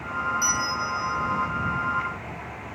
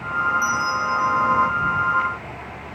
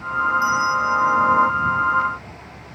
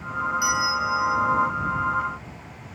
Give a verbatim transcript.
(no speech)